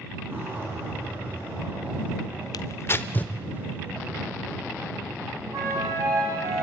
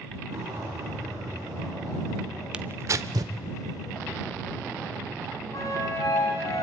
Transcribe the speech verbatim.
(no speech)